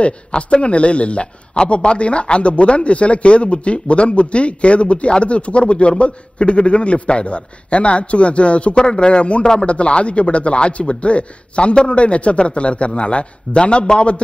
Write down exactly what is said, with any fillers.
அஸ்தங்க நிலையில் இல்லை. அப்போ பார்த்தீங்கன்னா அந்த புதன் திசையில் கேது புத்தி, புதன் புத்தி, கேது புத்தி, அடுத்து சுக்கர புத்தி வரும்போது கிடுக்கிடுக்குன்னு லிஃப்ட் ஆகிடுவார். ஏன்னா சுக்கரன் மூன்றாம் இடத்துல ஆதிக்க இடத்துல ஆட்சி பெற்று சந்திரனுடைய நட்சத்திரத்தில் இருக்கிறதுனால தனபாவத்துக்கு